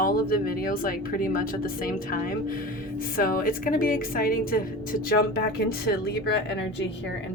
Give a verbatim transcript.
all of the videos like pretty much at the same time. So it's going to be exciting to, to jump back into Libra energy here in